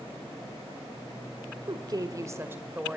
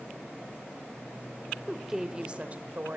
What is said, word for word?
Who gave you such authority?